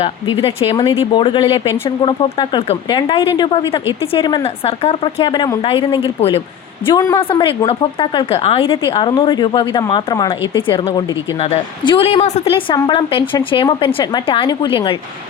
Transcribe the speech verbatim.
വിവിധ ക്ഷേമനിധി ബോർഡുകളിലെ പെൻഷൻ ഗുണഭോക്താക്കൾക്കും രണ്ടായിരം രൂപ വീതം എത്തിച്ചേരുമെന്ന് സർക്കാർ പ്രഖ്യാപനം ഉണ്ടായിരുന്നെങ്കിൽ പോലും ജൂൺ മാസം വരെ ഗുണഭോക്താക്കൾക്ക് ആയിരത്തി അറുന്നൂറ് രൂപ വീതം മാത്രമാണ് എത്തിച്ചേർന്നുകൊണ്ടിരിക്കുന്നത്. ജൂലൈ മാസത്തിലെ ശമ്പളം, പെൻഷൻ, ക്ഷേമ പെൻഷൻ, മറ്റ് ആനുകൂല്യങ്ങൾ